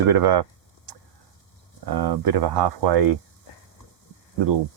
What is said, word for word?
a bit of a uh, bit of a halfway little